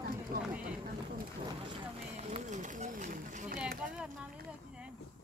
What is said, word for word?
พี่แดงก็เลื่อนมาเรื่อยๆพี่แดง